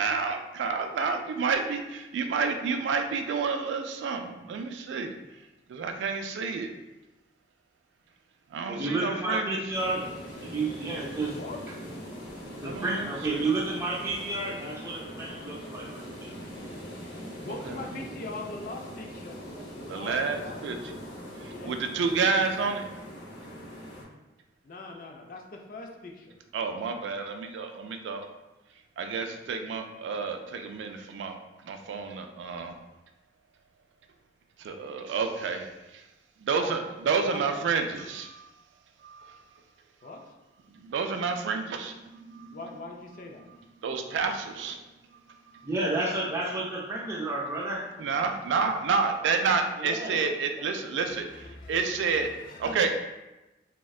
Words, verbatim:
Now, now you might be, you might, you might be doing a little something. Let me see, because I can't see it. I don't see no friend. You have this one. The print. Okay, you look at my P T R. That's what the print looks like. Look at my P T R. The last picture. The last picture with the two guys on it. No, no, that's the first picture. Oh, my bad. Let me go. Let me go. I guess it take my uh take a minute for my my phone to um to uh, okay. Those are those are not fringes. What? Those are not fringes. Why why did you say that? Those tassels. Yeah, that's what that's what the fringes are, brother. No, no, no. They're not. It said it. Listen, listen. It said okay.